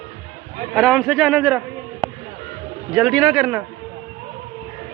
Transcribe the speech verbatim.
आराम से जाना, ज़रा जल्दी ना करना।